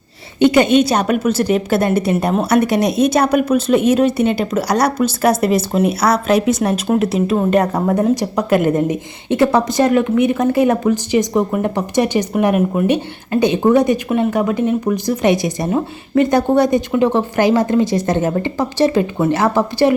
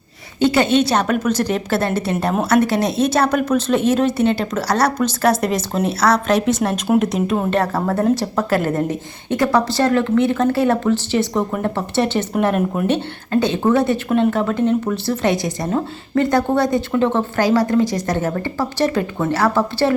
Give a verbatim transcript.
ఇక ఈ చేపల పులుసు రేపు కదండి తింటాము. అందుకనే ఈ చేపల పులుసులో ఈరోజు తినేటప్పుడు అలా పులుసు కాస్త వేసుకొని ఆ ఫ్రై పీస్ నంచుకుంటూ తింటూ ఉండే ఆ కమ్మదనం చెప్పక్కర్లేదండి. ఇక పప్పుచారులోకి మీరు కనుక ఇలా పులుసు చేసుకోకుండా పప్పుచారు చేసుకున్నారనుకోండి, అంటే ఎక్కువగా తెచ్చుకున్నాను కాబట్టి నేను పులుసు ఫ్రై చేశాను, మీరు తక్కువగా తెచ్చుకుంటే ఒక ఫ్రై మాత్రమే చేస్తారు కాబట్టి పప్పుచారు పెట్టుకోండి. ఆ పప్పుచారు